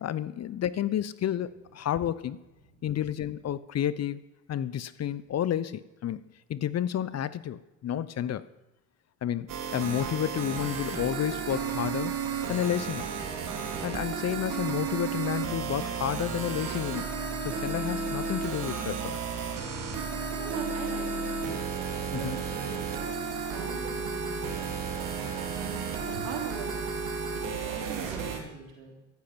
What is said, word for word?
I mean, they can be skilled, hardworking, intelligent, or creative, and disciplined, or lazy. I mean, it depends on attitude, not gender. I mean, a motivated woman will always work harder than a lazy man. And, and same as a motivated man will work harder than a lazy woman. So gender has nothing to do with preference. Mhm.